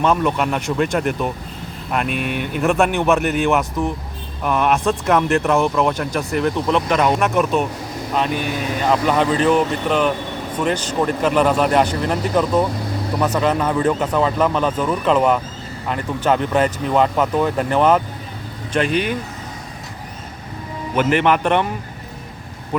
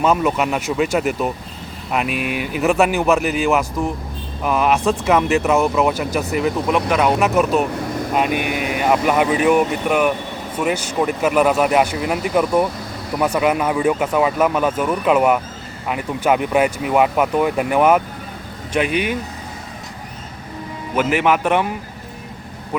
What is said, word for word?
तमाम लोकांना शुभेच्छा देतो आणि इंग्रजांनी उभारलेली वास्तू असंच काम देत राहो, प्रवाशांच्या सेवेत उपलब्ध राहो ना करतो आणि आपला हा व्हिडिओ मित्र सुरेश कोडितकरला रजा द्या अशी विनंती करतो। तुम्हा सगळ्यांना हा व्हिडिओ कसा वाटला मला जरूर कळवा आणि तुमच्या अभिप्रायाची मी वाट पाहतोय। धन्यवाद। जय हिंद, वंदे मातरम।